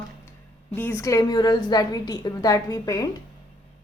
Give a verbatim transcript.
these clay murals that we that we paint.